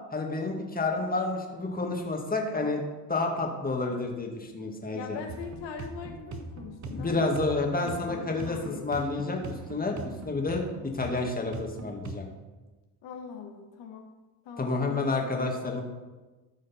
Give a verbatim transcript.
hani benim bir karım varmış gibi konuşmasak hani daha tatlı olabilir diye düşündüm sadece. Ya ben senin karın var gibi konuştum. Biraz öyle. Ben sana karides ısmarlayacağım üstüne, üstüne bir de İtalyan şarap ısmarlayacağım. Allah Allah, tamam. Tamam, tamam hemen arkadaşlarım.